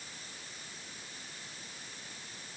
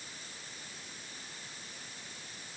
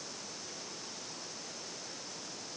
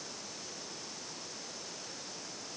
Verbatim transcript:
(no speech)